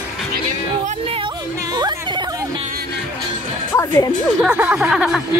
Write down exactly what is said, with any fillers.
อ้วนแล้วอ้วนแล้วขอเสียง